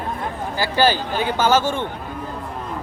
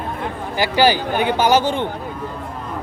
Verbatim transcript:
একটাই, এটা কি পালা গরু?